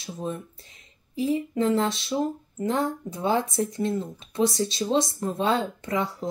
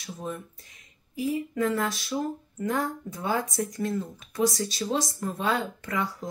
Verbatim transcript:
и наношу на двадцать минут, после чего смываю прохладой.